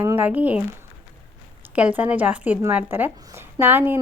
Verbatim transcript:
ಹಂಗಾಗಿ ಕೆಲಸನೇ ಜಾಸ್ತಿ ಇದು ಮಾಡ್ತಾರೆ. ನಾನೇನು